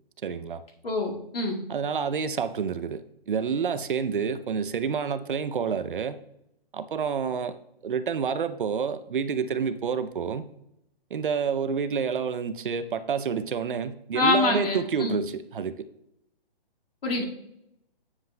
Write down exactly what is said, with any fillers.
சரிங்களா? ஓ! ம். அதனால அதையும் சாப்பிட்டு இருந்திருக்குது. இதெல்லாம் சேர்ந்து கொஞ்சம் செரிமானத்திலயும் கோளாறு. அப்புறம் ரிட்டர்ன் வர்றப்போ, வீட்டுக்கு திரும்பி போறப்போ, இந்த ஒரு வீட்ல இல விழுந்துச்சு, பட்டாசு வெடிச்ச உடனே எல்லாமே ஆமாங்க. தூக்கி ம். விட்டுருச்சு அதுக்கு. புரியுது.